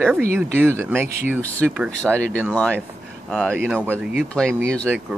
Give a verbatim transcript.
Whatever you do that makes you super excited in life, uh, you know, whether you play music or